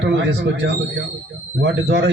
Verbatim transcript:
తీసుకొచ్చాం. వాటి ద్వారా